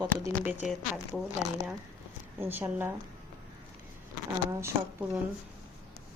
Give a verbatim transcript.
কতদিন বেঁচে থাকবো জানি না, ইনশাল্লাহ সব পূরণ